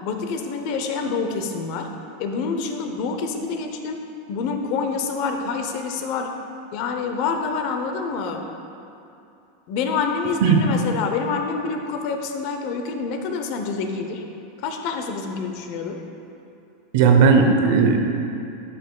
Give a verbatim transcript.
Batı kesiminde yaşayan Doğu kesimi var. E bunun dışında Doğu kesimine geçtim. Bunun Konya'sı var, Kayseri'si var. Yani var da var, anladın mı? Benim annem İzmirli mesela. Benim annem bile bu kafa yapısındayken o ülkenin ne kadar sence zekidir? Kaç tanesi bizim gibi düşünüyorum? Ya ben e,